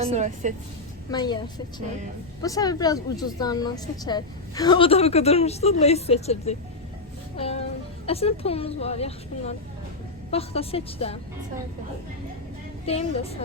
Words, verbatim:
Sıra seç. Ben yarın seçeceğim. Hmm. Bu sefer biraz ucuzlarından seçer. O da bir kudurmuşdu. Neyi seçirdik? Ee, aslında pulumuz var. Yaxşı bunlar. Bax da seç də. Deyim də sən.